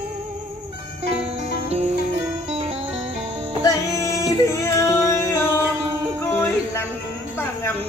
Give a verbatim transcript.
Tây thiên ơi ôm cối lạnh ta ngầm